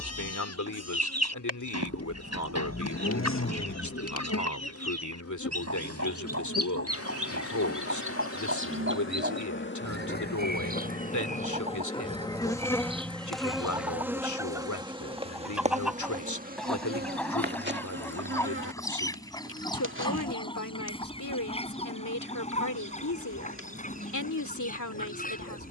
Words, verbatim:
being unbelievers and in league with the father of evil, still unharmed through the invisible dangers of this world. He paused, listened with his ear turned to the doorway, then shook his head. She came running over the shore rapidly and leaving no trace, like a leaf driven by the wind into the sea. Took warning by my experience and made her party easier. And you see how nice it has